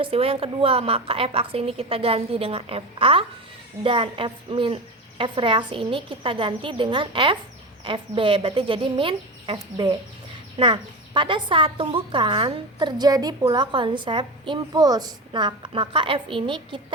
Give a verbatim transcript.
peristiwa yang kedua, maka F aksi ini kita ganti dengan F A dan F min F reaksi ini kita ganti dengan F F B, berarti jadi min F B. Nah, pada saat tumbukan terjadi pula konsep impuls. Nah, maka F ini kita